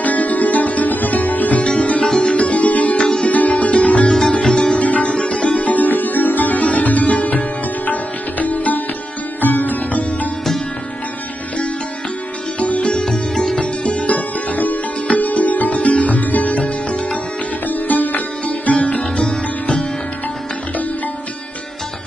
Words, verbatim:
(no speech)